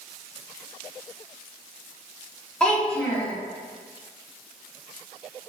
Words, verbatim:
Enter.